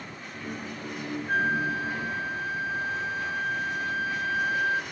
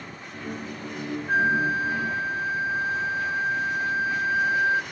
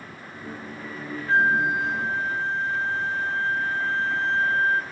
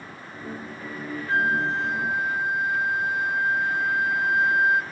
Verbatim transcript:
(no speech)